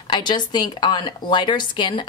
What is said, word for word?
I just think on lighter skin,